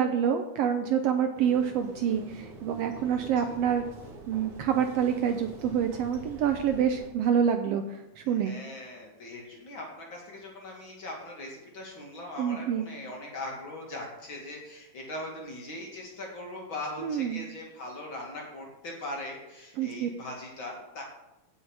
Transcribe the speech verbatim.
লাগলো, কারণ যেহেতু আমার প্রিয় সবজি এবং এখন আসলে আপনার উম খাবার তালিকায় যুক্ত হয়েছে, আমার কিন্তু আসলে বেশ ভালো লাগলো শুনে। হ্যাঁ, তো এর জন্যই আপনার কাছ থেকে যখন আমি এই যে আপনার রেসিপিটা শুনলাম, হুম, আমার জি। এখন এ অনেক আগ্রহ জাগছে যে এটা হয়তো নিজেই চেষ্টা করব বা হচ্ছে হুম, গিয়ে যে ভালো রান্না করতে পারে এই জি। ভাজিটা। তা